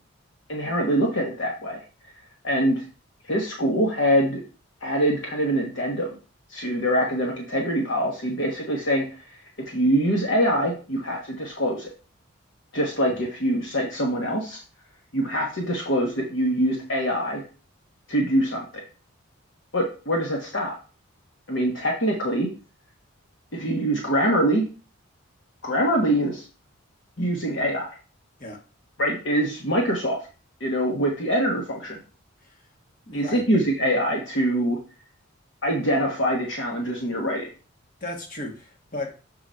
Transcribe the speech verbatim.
inherently look at it that way. And his school had added kind of an addendum to their academic integrity policy, basically saying, if you use A I, you have to disclose it. Just like if you cite someone else, you have to disclose that you used A I to do something. But where does that stop? I mean, technically, if you use Grammarly, Grammarly is using A I. Yeah. Right? Is Microsoft, you know, with the editor function. Is it using A I to identify the challenges in your writing? That's true. But